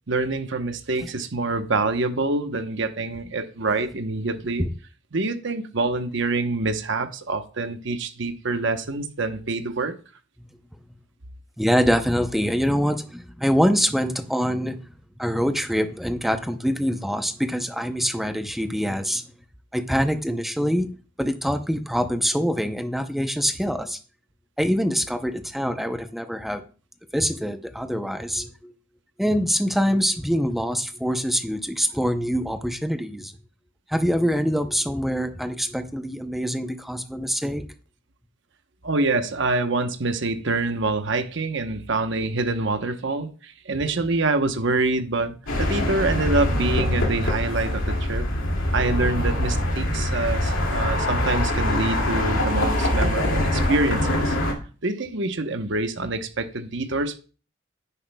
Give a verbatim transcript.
Learning from mistakes is more valuable than getting it right immediately. Do you think volunteering mishaps often teach deeper lessons than paid work? Yeah, definitely. And you know what? I once went on a road trip and got completely lost because I misread a G P S. I panicked initially, but it taught me problem solving and navigation skills. I even discovered a town I would have never have visited otherwise. And sometimes being lost forces you to explore new opportunities. Have you ever ended up somewhere unexpectedly amazing because of a mistake? Oh, yes, I once missed a turn while hiking and found a hidden waterfall. Initially, I was worried, but the detour ended up being uh, the highlight of the trip. I learned that mistakes uh, s- uh, sometimes can lead to the most memorable experiences. Do you think we should embrace unexpected detours?